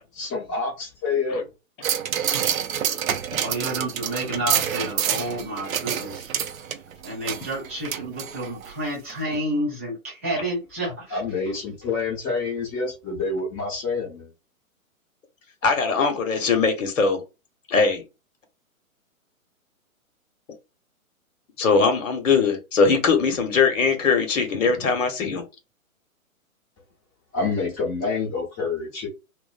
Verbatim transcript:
Some oxtail. Oh yeah, them Jamaican oxtails. Oh my goodness. And they jerk chicken with them plantains and cabbage. I made some plantains yesterday with my salmon. I got an uncle that's Jamaican, so hey. So I'm I'm good. So he cooked me some jerk and curry chicken every time I see him. I make a mango curry chicken.